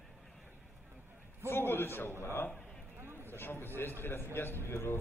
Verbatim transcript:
Fogo de Shaoula, sachant que c'est Estrella Fugace qui lui avait